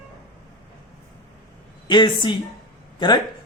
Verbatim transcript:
A C, correct?